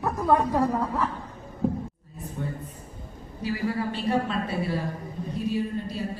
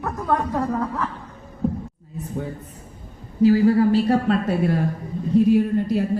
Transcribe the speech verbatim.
Nice words. ನೀವು ಇವಾಗ makeup ಮಾಡ್ತಾ ಇದ್ದೀರಾ, ಹಿರಿಯರು ನಟಿ ಆದ್ಮೇಲೆ